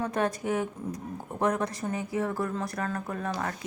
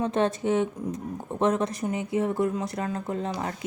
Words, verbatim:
মতো আজকে গরুর কথা শুনে কীভাবে গরুর মাংস রান্না করলাম আর কি